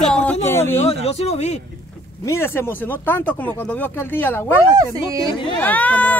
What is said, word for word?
¿Por qué no lo vio? Yo sí lo vi. Mire, se emocionó tanto como cuando vio aquel día la abuela, que sí. no tiene idea.